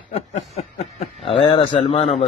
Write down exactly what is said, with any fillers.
غير سلمان